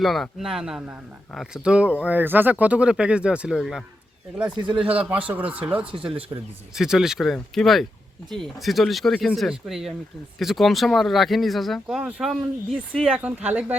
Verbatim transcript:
না না না না না আচ্ছা তো চাচা কত করে প্যাকেজ দেওয়া ছিল এগুলা এগুলা ছিচল্লিশ হাজার পাঁচশো করে ছিল ছিচল্লিশ করে দিয়েছি ছিচল্লিশ করে কি ভাই জি ছিচল্লিশ করে কিনছেন কিছু কম সম আর রাখেনি চাচা কম সম দিছি এখন খালেক ভাই